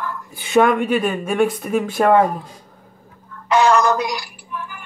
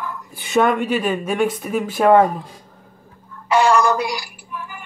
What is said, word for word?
Şu an videodayım. Demek istediğim bir şey var mı? Ee, olabilir.